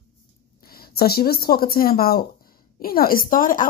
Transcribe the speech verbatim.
So she was talking to him about, you know, it started out